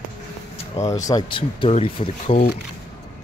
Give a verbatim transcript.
Uh, it's like two thirty for the coat.